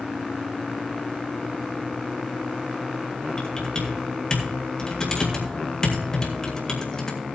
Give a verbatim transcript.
(no speech)